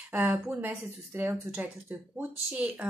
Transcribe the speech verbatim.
Pun mesec u Strelcu u četvrtoj kući,